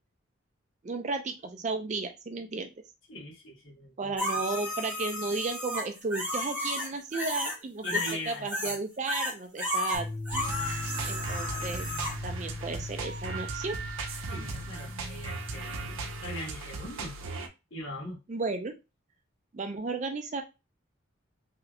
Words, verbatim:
un ratico, o sea, un día, ¿sí me entiendes? Sí, sí, sí. Para no, para que no digan como estuviste aquí en una ciudad y no fuiste capaz de avisarnos, exacto. Entonces, también puede ser esa una opción. Sí, claro. Organicemos y vamos. Bueno, vamos a organizar.